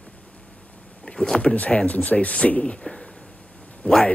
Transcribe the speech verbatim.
He would open his hands and say, see, why